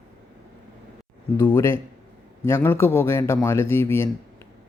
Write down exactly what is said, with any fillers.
ദൂരെ ഞങ്ങൾക്ക് പോകേണ്ട മാലദ്വീപിയൻ